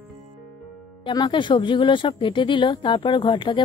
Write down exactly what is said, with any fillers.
আমাকে সবজিগুলো সব কেটে দিল, তারপর ঘরটাকে